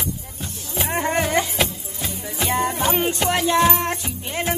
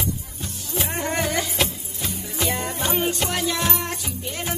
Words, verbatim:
呀，当初呢，别人。